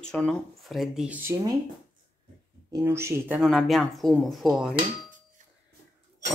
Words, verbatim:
sono freddissimi in uscita, non abbiamo fumo fuori.